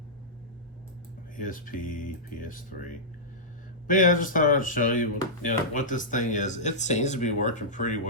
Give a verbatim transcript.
P S P, P S three. But yeah, I just thought I'd show you, you know, what this thing is. It seems to be working pretty well.